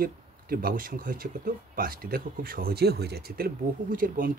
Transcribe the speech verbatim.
বাহুর সংখ্যা হচ্ছে কত পাঁচটি। দেখো খুব সহজে হয়ে যাচ্ছে। তাহলে বহুভুজের বন্ধ